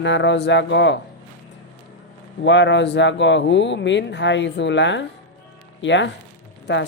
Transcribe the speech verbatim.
narozaqo wa razaqahu min haitsu la ya